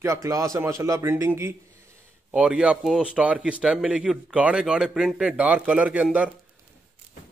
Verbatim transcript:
क्या क्लास है माशाल्लाह प्रिंटिंग की। और ये आपको स्टार की स्टैम्प मिलेगी, गाढ़े गाढ़े प्रिंट है डार्क कलर के अंदर।